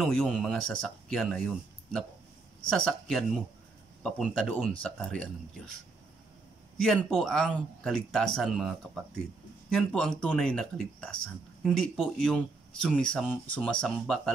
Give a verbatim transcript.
Ano yung mga sasakyan na yun na sasakyan mo papunta doon sa kaharian ng Diyos? Yan po ang kaligtasan, mga kapatid. Yan po ang tunay na kaligtasan. Hindi po yung sumisam, sumasamba ka